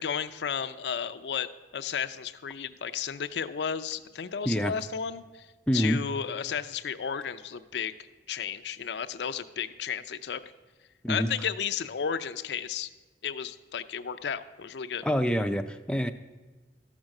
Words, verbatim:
going from uh, what Assassin's Creed like Syndicate was, I think that was yeah. the last one, mm-hmm. to Assassin's Creed Origins was a big change. You know, that's that was a big chance they took. And mm-hmm. I think at least in Origins case, it was like it worked out. It was really good. Oh yeah, yeah. And